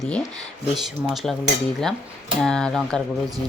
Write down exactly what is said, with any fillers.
দিয়ে বেশ মশলাগুলো দিয়ে দিলাম, লঙ্কার গুঁড়ো, জিরে,